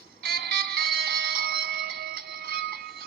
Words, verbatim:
(no speech)